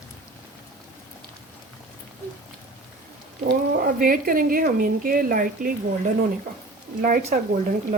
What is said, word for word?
तो अब वेट करेंगे हम इनके लाइटली गोल्डन होने का, लाइट सा गोल्डन कलर